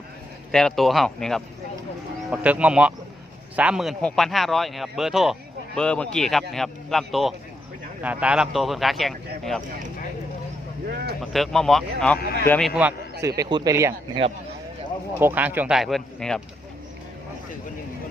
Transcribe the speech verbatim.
แต่ละตัวเฮานี่ครับบักเทิกมะเมาะสามหมื่นหกพันห้าร้อยนะครับเบอร์โทรเบอร์เมื่อกี้ครับนะครับลำโตหน้าตาลำโตคนขาแข็งนะครับบักเทิกมะเมาะเอาเพื่อมีผู้มักสื่อไปคูดไปเลี้ยงนะครับโคกค้างช่วงถ่ายเพื่อนนะครับ